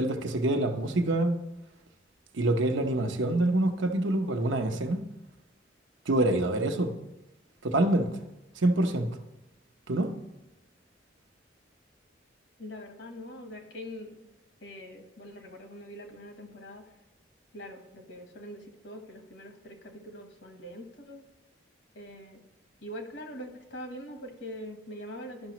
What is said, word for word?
vez que se quede la música y lo que es la animación de algunos capítulos o algunas escenas, yo hubiera ido a ver eso. Totalmente. cien por ciento. ¿Tú no? La verdad no. De Arcane, eh, bueno, recuerdo cuando vi la primera temporada, claro, lo que suelen decir todos, que los primeros tres capítulos son lentos. Eh, igual, claro, lo estaba viendo porque me llamaba la atención